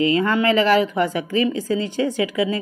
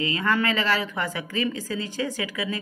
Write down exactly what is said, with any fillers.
यहाँ मैं लगा रही हूँ थोड़ा सा क्रीम इसे नीचे सेट करने